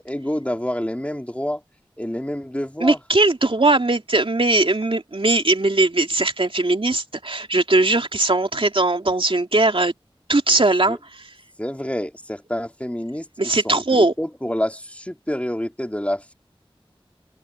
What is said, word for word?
égaux, d'avoir les mêmes droits et les mêmes Mais devoirs. quel droit? Mais, t- mais, mais, mais, mais les, mais certains féministes, je te jure qu'ils sont entrés dans, dans une guerre euh, toutes seules, hein. C'est c'est vrai, certains féministes, Mais ils c'est sont trop. plutôt pour la supériorité de la